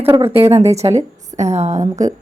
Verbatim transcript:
ഒരു പ്രത്യേകത എന്താ വെച്ചാൽ നമുക്ക്